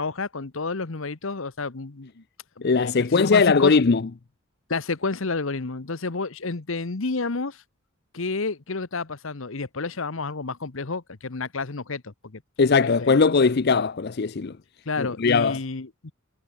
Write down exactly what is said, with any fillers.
hoja con todos los numeritos, o sea... La secuencia del algoritmo. La secuencia del algoritmo. Entonces entendíamos qué, qué es lo que estaba pasando. Y después lo llevamos a algo más complejo, que era una clase, un objeto. Porque, Exacto, después lo codificabas, por así decirlo. Claro. Y,